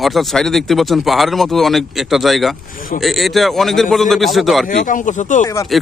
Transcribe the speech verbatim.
অর্থাৎ সাইডে দেখতে পাচ্ছেন পাহাড়ের মতো অনেক একটা জায়গা, এটা অনেকদিন পর্যন্ত বিস্তৃত আর কি।